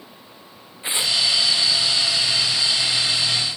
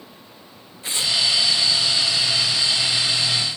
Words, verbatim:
(no speech)